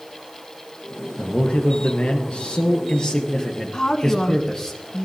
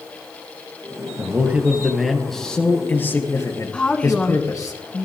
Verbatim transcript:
The motive of the man was so insignificant. His purpose